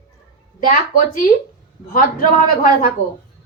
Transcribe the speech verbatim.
দেখ কচি, ভদ্রভাবে ঘরে থাকো।